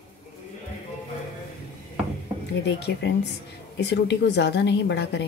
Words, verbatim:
ये देखिए फ्रेंड्स, इस रोटी को ज़्यादा नहीं बड़ा करें।